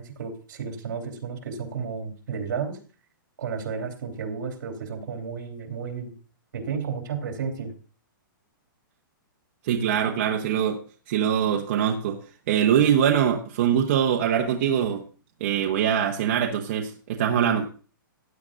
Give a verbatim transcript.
si, si los conoces, unos que son como delgados, con las orejas puntiagudas, pero que son como muy, muy, que tienen con mucha presencia. Sí, claro, claro, sí, lo, sí los conozco. Eh, Luis, bueno, fue un gusto hablar contigo. Eh, voy a cenar, entonces estamos hablando.